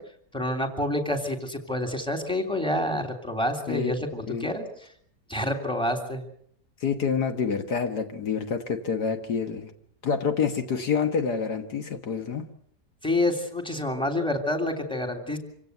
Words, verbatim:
Pero en una pública sí, tú sí puedes decir, ¿sabes qué, hijo? Ya reprobaste y hazle Sí, como tú quieras. sí, Ya reprobaste. sí, tienes más libertad, la libertad que te da aquí el, la propia institución te la garantiza, pues, ¿no? Sí, es muchísimo más libertad la que te garantiza.